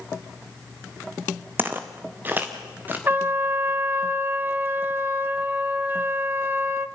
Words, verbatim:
(no speech)